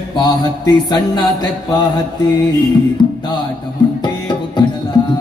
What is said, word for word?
ಪಾಹತ್ತಿ ಸಣ್ಣ ತೆಪ್ಪ ಹತ್ತಿ ದಾಟ ಹೊಂಟೇವು ಕಡಲ